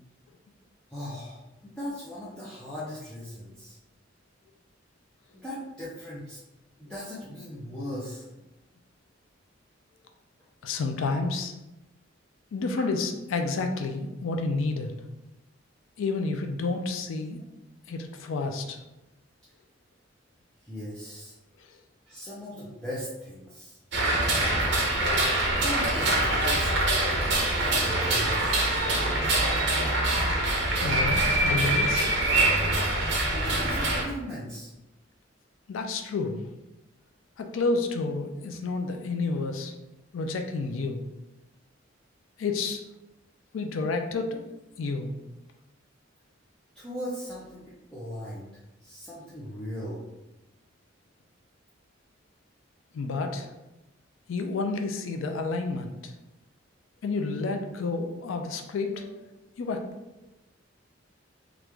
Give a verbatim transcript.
Oh, that's one of the hardest lessons. That difference doesn't mean worse. Sometimes different is exactly what you needed, even if you don't see it at first. Yes, some of the best things don't just rise from chaos. Always. From disagreements. That's true. A closed door is not the universe rejecting you, it's redirected you. Towards something light, something real. But you only see the alignment. When you let go of the script, you are